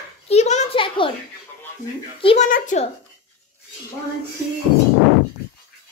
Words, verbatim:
কি বানাচ্ছ এখন? কি বানাচ্ছ? বানাচ্ছি